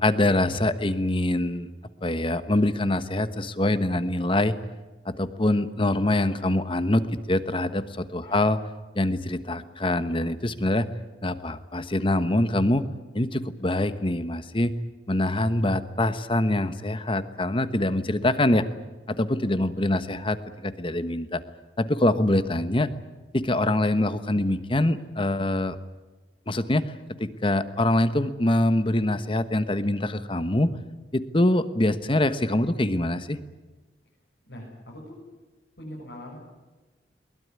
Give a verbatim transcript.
ada rasa ingin, apa ya, memberikan nasihat sesuai dengan nilai ataupun norma yang kamu anut gitu ya terhadap suatu hal yang diceritakan dan itu sebenarnya nggak apa-apa sih. Namun kamu ini cukup baik nih masih menahan batasan yang sehat karena tidak menceritakan ya ataupun tidak memberi nasihat ketika tidak diminta. Tapi kalau aku boleh tanya, ketika orang lain melakukan demikian, eee, maksudnya ketika orang lain tuh memberi nasihat yang tadi minta ke kamu, itu biasanya reaksi kamu tuh kayak gimana sih? Nah, aku tuh punya pengalaman